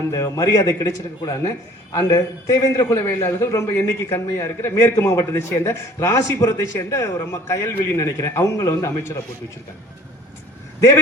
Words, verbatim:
அந்த மரியாதை கிடைச்சிருக்கக்கூடாதுன்னு அந்த தேவேந்திர குல வேளாளர்கள் ரொம்ப எண்ணிக்கை கம்மியாக இருக்கிற மேற்கு மாவட்டத்தை சேர்ந்த ராசிபுரத்தை சேர்ந்த ஒரு அம்மா கயல்வெளின்னு நினைக்கிறேன், அவங்கள வந்து அமைச்சராக போட்டு வச்சுருக்காங்க.